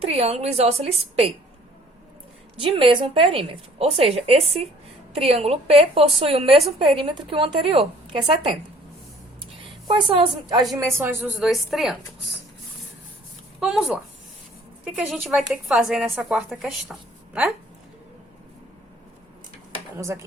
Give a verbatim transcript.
triângulo isósceles P, de mesmo perímetro. Ou seja, esse triângulo P possui o mesmo perímetro que o anterior, que é setenta. Quais são as, as dimensões dos dois triângulos? Vamos lá. O que, que a gente vai ter que fazer nessa quarta questão, né? Vamos aqui.